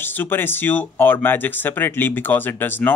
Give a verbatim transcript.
Super S U or Magisk separately because it does not